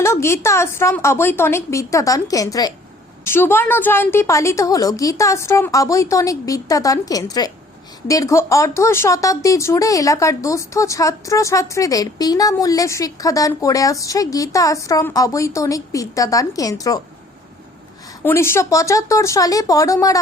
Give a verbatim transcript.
গীতা আশ্রম অবৈতনিক বিদ্যাদান কেন্দ্রে সুবর্ণ জয়ন্তী পালিত হলো গীতা আশ্রম অবৈতনিক বিদ্যাদান কেন্দ্রে। দীর্ঘ অর্ধ শতাব্দী জুড়ে এলাকার দুস্থ ছাত্রছাত্রীদের বিনামূল্যে শিক্ষাদান করে আসছে গীতা আশ্রম অবৈতনিক বিদ্যাদান কেন্দ্র। উনিশশো পঁচাত্তর সালে পরমার